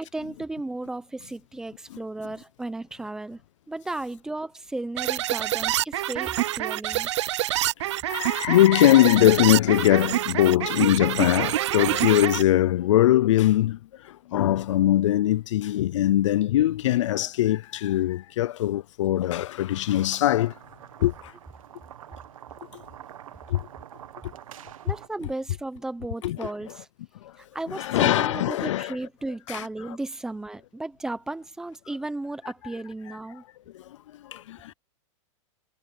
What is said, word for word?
I tend to be more of a city explorer when I travel, but the idea of scenery gardens is very appealing. You can definitely get both in Japan. Tokyo is a whirlwind of modernity, and then you can escape to Kyoto for the traditional side. That's the best of the both worlds. I was thinking about a trip to Italy this summer, but Japan sounds even more appealing now.